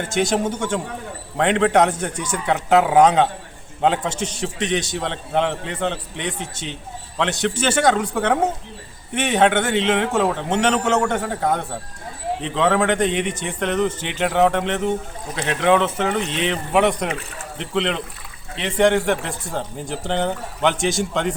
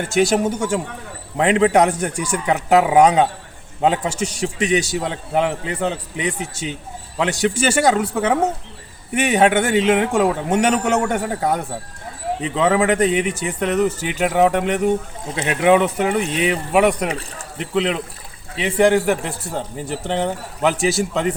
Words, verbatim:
చేసే ముందు కొంచెం మైండ్ పెట్టి ఆలోచించాలి, చేసేది కరెక్టా రాంగా. వాళ్ళకి ఫస్ట్ షిఫ్ట్ చేసి వాళ్ళకి ప్లేస్ వాళ్ళకి ప్లేస్ ఇచ్చి వాళ్ళకి షిఫ్ట్ చేసాక రూల్స్ ప్రకారం ఇది హైదరాబాద్ ఇల్లు అనేది కూలగొట్టాలి. ముందని కూలగొట్టేసంటే కాదు సార్. ఈ గవర్నమెంట్ అయితే ఏది చేస్తలేదు. స్ట్రీట్ లైట్ రావటం లేదు, ఒక హెడ్ రావడం వస్తలేడు, ఏ ఇవ్వడం వస్తలేడు, దిక్కులేడు. KCR is the best sir. నేను చెప్తున్నా కదా, వాళ్ళు చేసింది పది